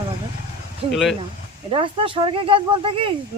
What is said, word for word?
রাস্তা স্বর্গের গাছ বলতে কি